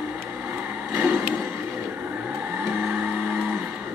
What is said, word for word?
(no speech)